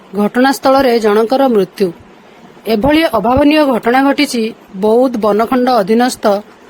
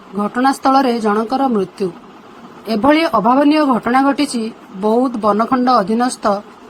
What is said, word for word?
ଘଟଣାସ୍ଥଳରେ ଜଣଙ୍କର ମୃତ୍ୟୁ। ଏଭଳି ଅଭାବନୀୟ ଘଟଣା ଘଟିଛି ବୌଦ୍ଧ ବନଖଣ୍ଡ ଅଧୀନସ୍ଥ